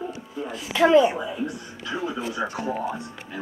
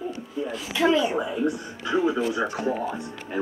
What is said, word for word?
Come here. Legs. Two of those are claws. And